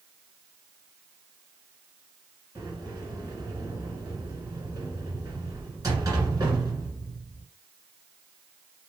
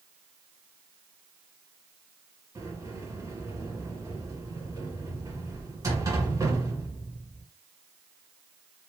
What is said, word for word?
(no speech)